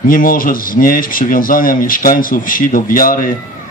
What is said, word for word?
nie może znieść przywiązania mieszkańców wsi do wiary